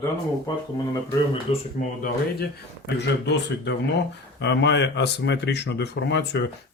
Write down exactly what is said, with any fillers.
В даному випадку у мене на прийомі досить молода леді і вже досить давно має асиметричну деформацію